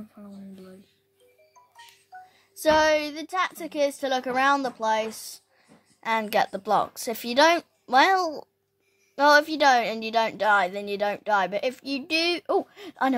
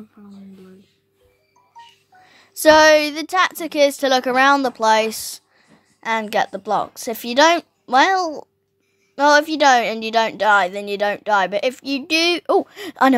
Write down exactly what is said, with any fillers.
So the tactic is to look around the place and get the blocks. If you don't, well, well, if you don't and you don't die, then you don't die. But if you do, oh, I know.